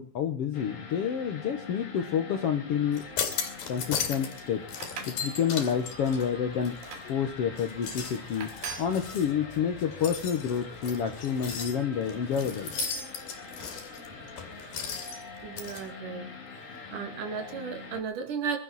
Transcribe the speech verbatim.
how busy. They just need to focus on tiny, consistent steps. It became a lifetime rather than forced effort, which is a key. Honestly, it makes a personal growth feel achievement even the enjoyable. You are right. And another another thing I